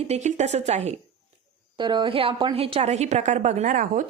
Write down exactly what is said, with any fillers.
देखील तसंच आहे. तर हे आपण हे चारही प्रकार बघणार आहोत.